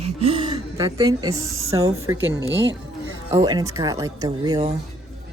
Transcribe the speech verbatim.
That thing is so freaking neat. Oh, and it's got like the real